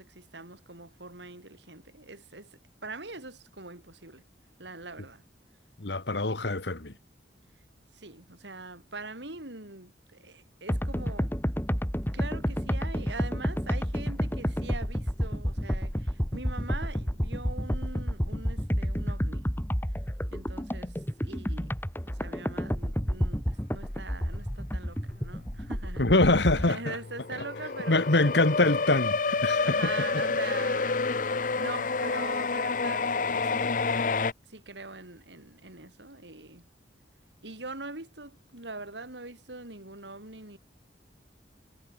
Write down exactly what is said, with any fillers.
existamos como forma inteligente. Es, es, para mí eso es como imposible, la, la verdad. La paradoja de Fermi. Sí, o sea, para mí es como, claro que sí hay, además hay gente que sí ha visto, o sea, mi mamá vio un, un, este, un ovni, entonces, y, o sea, mi mamá no está, no está tan loca, ¿no? está, está loca, pero... Me, me encanta el tan. Creo en, en, en eso y, y yo no he visto, la verdad no he visto ningún ovni ni